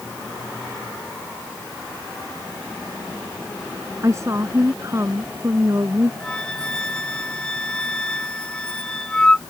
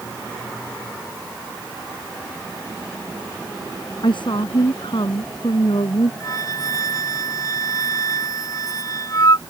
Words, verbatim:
I saw him come from your roof.